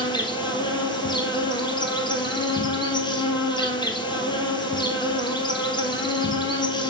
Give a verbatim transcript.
(no speech)